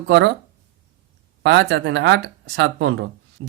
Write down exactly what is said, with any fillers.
করো, পাঁচ আর তিন আট, সাত পনেরো।